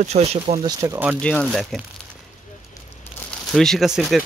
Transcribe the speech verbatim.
ছয়শো পঞ্চাশ টাকা অরিজিনাল। দেখেন ঋষিকা সিল্কের